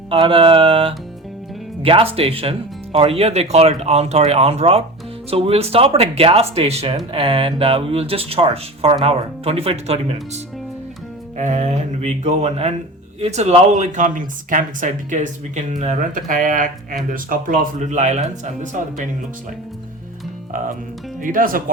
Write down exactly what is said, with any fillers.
at a gas station, or here they call it Ontario en route. So we will stop at a gas station and uh, we will just charge for an hour, twenty-five to thirty minutes. And we go and, and it's a lovely camping camping site because we can uh, rent a kayak and there's a couple of little islands, and this is how the painting looks like. Um, it has a